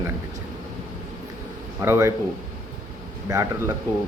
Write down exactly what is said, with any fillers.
అనిపించింది. మరోవైపు బ్యాటర్లకు